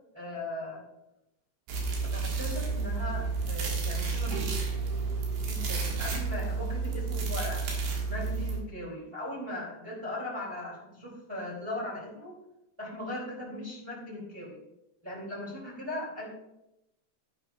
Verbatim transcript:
اعتقد انها يعني شويه عارفه ممكن تكتب اسمه ورقه اسمها سيدي مكاوي. فاول ما جت تقرب على عشان تشوف تدور على اسمه راح مغير كتب مش مجدي مكاوي، لان لما شافها كده قال